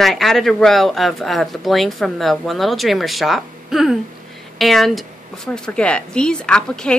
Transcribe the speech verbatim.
I added a row of uh, the bling from the One Little Dreamer shop. And before I forget, these appliques